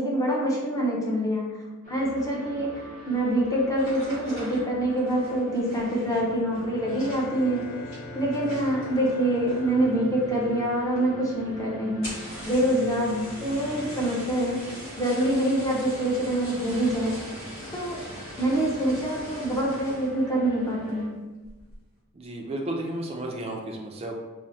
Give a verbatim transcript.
लेकिन बड़ा मुश्किल मैंने चुन लिया। मैंने सोचा कि मैं बीटेक कर लेती हूँ, बीटेक करने के बाद फिर तीस पैंतीस हज़ार की नौकरी लगी जाती है। लेकिन देखिए मैंने बीटेक कर लिया और अब मैं कुछ नहीं कर रही हूँ, बेरोज़गार हूँ। तो ये एक समस्या है, ज़रूरी नहीं कि आप इस तरह से मुझे हो ही जाए। तो मैंने सोचा कि बहुत है लेकिन कर नहीं पाती। जी, बिल्कुल देखिए मैं समझ गया हूँ आपकी समस्या